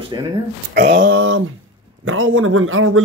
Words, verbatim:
Standing here? Um, I don't want to run. I don't really.